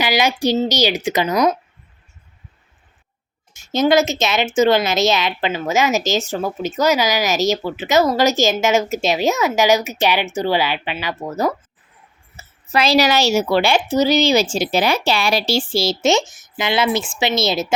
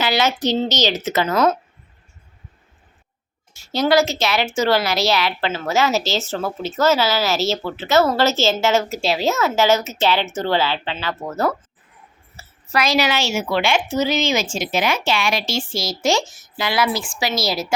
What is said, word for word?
நல்லா கிண்டி எடுத்துக்கணும். எங்களுக்கு கேரட் துருவல் நிறைய ஆட் பண்ணும்போது அந்த டேஸ்ட் ரொம்ப பிடிக்கும். அதனால் நிறைய போட்டிருக்கேன். உங்களுக்கு எந்த அளவுக்கு தேவையோ அந்த அளவுக்கு கேரட் துருவல் ஆட் பண்ணால் போதும். ஃபைனலாக இது கூட துருவி வச்சுருக்கிற கேரட்டையும் சேர்த்து நல்லா மிக்ஸ் பண்ணி எடுத்து